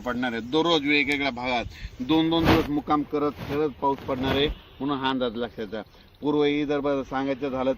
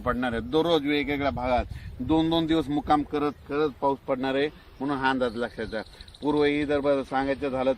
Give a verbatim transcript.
पडणार आहे. दररोज वेगवेगळ्या भागात दोन दोन दिवस मुक्काम करत करत पाऊस पडणार आहे म्हणून हा अंदाज लक्षात घ्या. पूर्व विदर्भात सांगायचं झालं